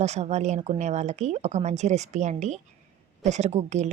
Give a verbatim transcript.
Loss అవ్వాలి అనుకునే వాళ్ళకి ఒక మంచి రెసిపీ అండి పెసర గుగ్గిళ్ళు.